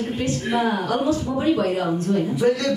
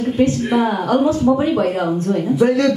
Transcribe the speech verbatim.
paste मा almost म पनि भइरा हुन्छु हैन जहिले